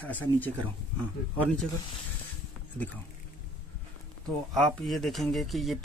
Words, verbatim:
ऐसा नीचे करो, हाँ और नीचे करो, दिखाओ। तो आप ये देखेंगे कि ये